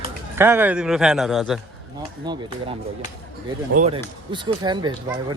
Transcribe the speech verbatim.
कहाँ गयो तिम्रो फ्यानहरू अझ नभेटेको राम्रो हो क्या भेट्यो उसको फ्यान भेट भयो भने